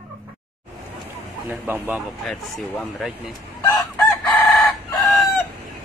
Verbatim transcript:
này bong bong một hạt xỉu âm rách này